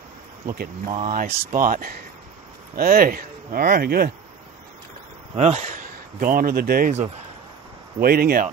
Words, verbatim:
look at my spot. Hey, all right, good. Well, gone are the days of waiting out.